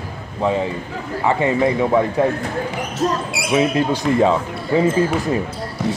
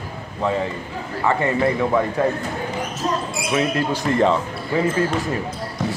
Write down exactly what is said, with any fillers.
Like, I can't make nobody take it. Plenty people see y'all. Plenty people see them.